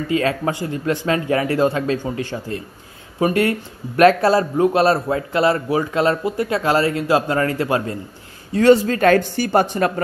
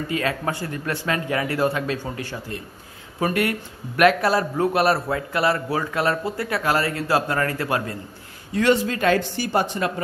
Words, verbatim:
এক মাসের replacement guarantee দেওয়া থাকবে এই ফোনটির সাথে। ফোনটি black colour, blue colour, white colour, gold colour প্রত্যেকটা কালারে কিন্তু আপনারা নিতে পারবেন। ইউএসবি টাইপ সি পাচ্ছেন আপনারা